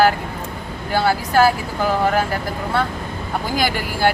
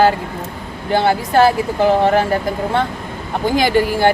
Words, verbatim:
gitu. Udah nggak bisa gitu kalau orang datang ke rumah, akunya udah nggak